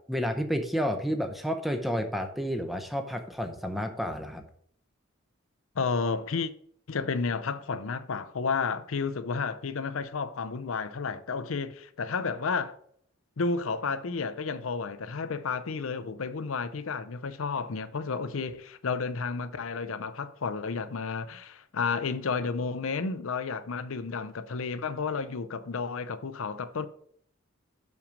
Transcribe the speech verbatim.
เวลาพี่ไปเที่ยวอะพี่แบบชอบจอยจอยปาร์ตี้หรือว่าชอบพักผ่อนซะมากกว่าเหรอครับเออพี่จะเป็นแนวพักผ่อนมากกว่าเพราะว่าพี่รู้สึกว่าพี่ก็ไม่ค่อยชอบความวุ่นวายเท่าไหร่แต่โอเคแต่ถ้าแบบว่าดูเขาปาร์ตี้อ่ะก็ยังพอไหวแต่ถ้าให้ไปปาร์ตี้เลยโอ้โหไปวุ่นวายพี่ก็อาจไม่ค่อยชอบเงี้ยเพราะรู้สึกว่าโอเคเราเดินทางมาไกลเราอยากมาพักผ่อนเราอยากมาอ่า enjoy the moment เราอยากมาดื่มด่ำกับทะเลบ้างเพราะว่าเราอยู่กับดอยกับภูเขากับต้น